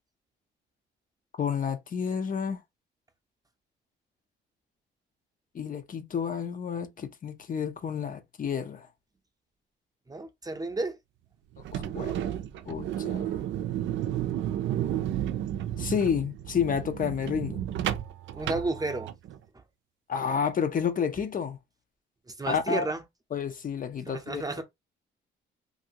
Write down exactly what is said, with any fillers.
con la tierra y le quito algo a- que tiene que ver con la tierra. ¿No? ¿Se rinde? Pucha. Sí, sí, me va a tocar, me rindo. Un agujero. Ah, pero ¿qué es lo que le quito? Es más Ah, tierra. pues sí, le quito tierra.